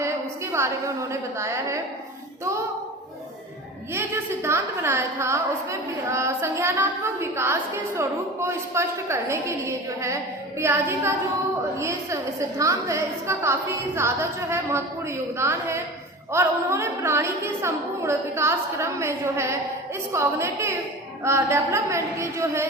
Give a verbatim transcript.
है उसके बारे में उन्होंने बताया है। तो ये जो सिद्धांत बनाया था उसमें संज्ञानात्मक विकास के स्वरूप को स्पष्ट करने के लिए जो है पियाजे का जो ये सिद्धांत है इसका काफ़ी ज़्यादा जो है महत्वपूर्ण योगदान है। और उन्होंने प्राणी के संपूर्ण विकास क्रम में जो है इस कॉग्निटिव डेवलपमेंट के जो है